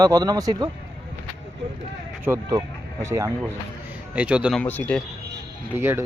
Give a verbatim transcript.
কত নম্বর সিট গো? চোদ্দো। সেই আমি বলছি এই চোদ্দো নম্বর সিটে ব্রিগেড